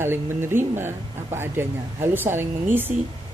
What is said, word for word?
saling menerima apa adanya, harus saling mengisi